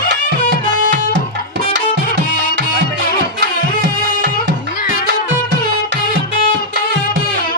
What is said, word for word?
(no speech)